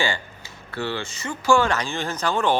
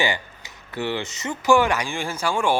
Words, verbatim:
그 슈퍼라니뇨 현상으로